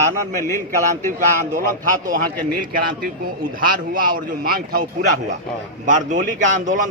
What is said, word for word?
आनंद में नील क्रांति का आंदोलन था तो वहाँ के नील क्रांति को उद्धार हुआ और जो मांग था वो पूरा हुआ। बारदोली का आंदोलन